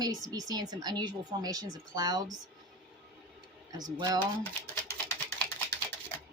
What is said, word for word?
Maybe be seeing some unusual formations of clouds as well.